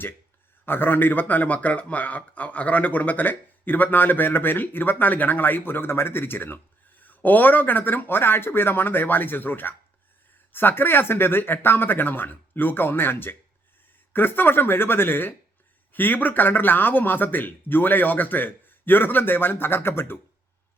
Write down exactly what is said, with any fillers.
List. അഹ്റോൻ്റെ ഇരുപത്തിനാല് മക്കൾ, അഹ്റോൻ്റെ കുടുംബത്തിലെ ഇരുപത്തിനാല് പേരുടെ പേരിൽ ഇരുപത്തിനാല് ഗണങ്ങളായി പുരോഹിതന്മാരെ തിരിച്ചിരുന്നു. ഓരോ ഗണത്തിനും ഒരാഴ്ച വീതമാണ് ദൈവാലയ ശുശ്രൂഷ. സക്കറിയാസിൻ്റേത് എട്ടാമത്തെ ഗണമാണ്, ലൂക്ക ഒന്ന് അഞ്ച്. ക്രിസ്തുവർഷം എഴുപതില് ഹീബ്രു കലണ്ടറിൽ ആവു മാസത്തിൽ ജൂലൈ ഓഗസ്റ്റ് ജെറുസലം ദേവാലയം തകർക്കപ്പെട്ടു.